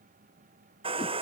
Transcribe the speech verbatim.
(no speech)